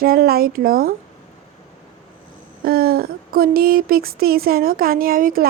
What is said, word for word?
natural లైట్లో కొన్ని pics తీసాను, కానీ అవి